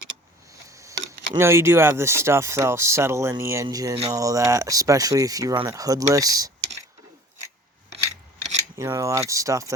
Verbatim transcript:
You know, you do have this stuff that'll settle in the engine and all that, especially if you run it hoodless. You know, you'll have stuff that